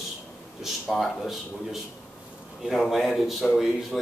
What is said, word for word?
just spotless. We just, you know, landed so easily.